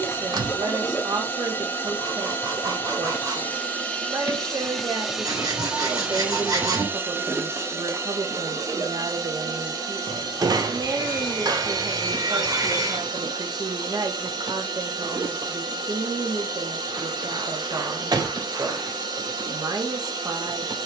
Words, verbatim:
Listen, let us offer the protest of corruption. Let us say that the people abandoned the Republicans, the Republicans do not abandon the people. The manner in which they have repulsed the attack of the preceding night has caused them to almost withstand in advance the attack at dawn. Minus five